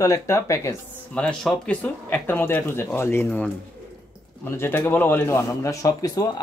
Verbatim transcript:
Total একটা package, মানে সবকিছু একটার মধ্যে এ to Z all in one, মানে যেটাকে বলো অল ইন ওয়ান। আমরা সবকিছু